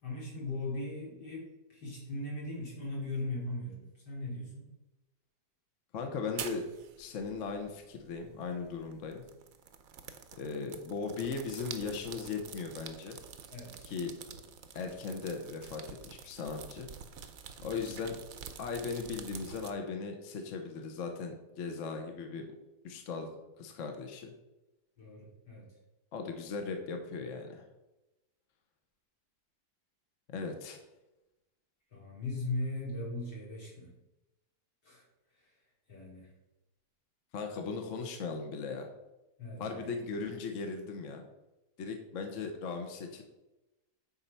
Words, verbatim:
Ama şimdi Bobby'yi hiç dinlemediğim için ona bir yorum yapamıyorum. Sen ne diyorsun? Kanka ben de seninle aynı fikirdeyim, aynı durumdayım. Ee, Bobby'ye bizim yaşımız yetmiyor bence. Evet. Ki erken de vefat etmiş bir sanatçı. O yüzden Ayben'i bildiğimizden Ayben'i seçebiliriz. Zaten Ceza gibi bir üstad kız kardeşi. Doğru, evet. O da güzel rap yapıyor yani. Evet. Ramiz mi, Level C beş mi? Yani Kanka bunu konuşmayalım bile ya. evet, evet. Harbiden görünce gerildim ya. Direkt bence Rami seçin.